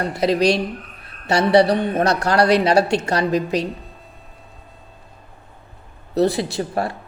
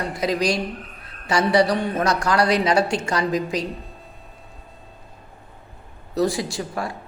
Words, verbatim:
நான் தருவேன், தந்ததும் உனக்கானதை நடத்தி காண்பிப்பேன். யோசிச்சுப்பார்.